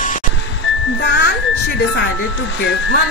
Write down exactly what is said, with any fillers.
Then she decided to give one